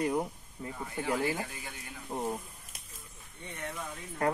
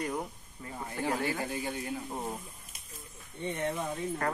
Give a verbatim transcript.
May kursa galing na. Oo.